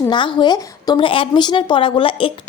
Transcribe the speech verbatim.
না হয়ে তোমরা অ্যাডমিশনের পড়াগুলো একটু